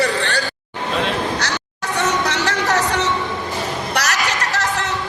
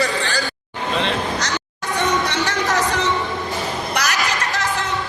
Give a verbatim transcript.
అందం కోసం బాధ్యత కోసం